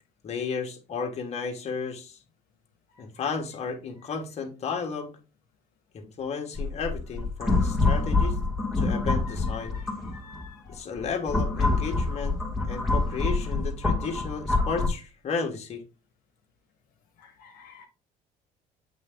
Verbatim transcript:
Players, organizers, and fans are in constant dialogue, influencing everything from strategies to event design. It's a level of engagement and co creation that traditional sports rarely see.